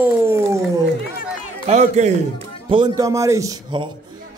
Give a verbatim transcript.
Oh. Okay, punto amarillo.